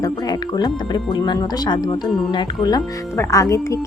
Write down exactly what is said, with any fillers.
তারপরে অ্যাড করলাম, তারপরে পরিমাণ মতো স্বাদ মতো নুন অ্যাড করলাম। তারপর আগে থেকে